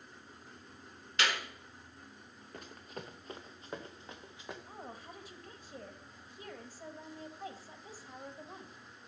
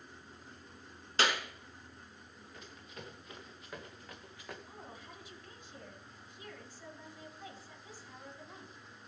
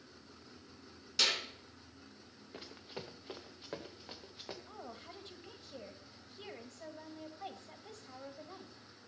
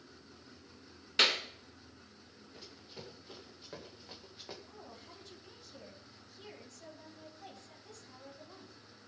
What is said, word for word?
Oh, how did you get here? Here in so lonely a place at this hour of the night?